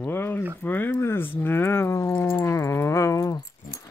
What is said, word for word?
World famous now.